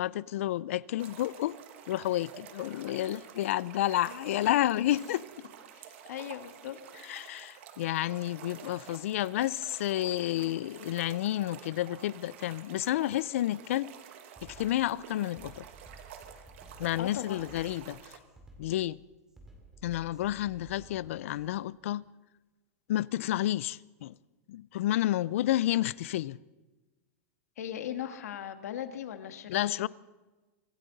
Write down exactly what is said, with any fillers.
حاطط له بأكله في بقه يروح واكل، اقول له يا لهوي على الدلع يا لهوي. ايوه بالظبط. يعني بيبقى فظيع، بس آه، العينين وكده بتبدأ تعمل. بس انا بحس ان الكلب اجتماعي اكتر من القطط مع اه الناس طبعا. الغريبة. ليه؟ انا لما بروح عند خالتي يبقى عندها قطة ما بتطلعليش، يعني طول ما انا موجودة هي مختفية. هي ايه نوعها، بلدي ولا لا شراكي؟ شراء